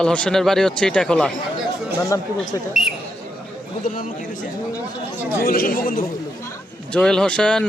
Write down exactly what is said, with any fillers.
হোসেনের বাড়ি হচ্ছে ইটাখোলা। ওনার নাম কি বলছে এটা? জুয়েল হোসেন।